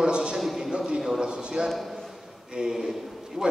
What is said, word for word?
Neurosocial y que no tiene obra social. Eh, y bueno,